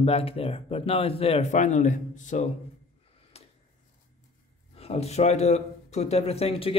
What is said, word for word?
back there, but now it's there finally. So I'll try to put everything together.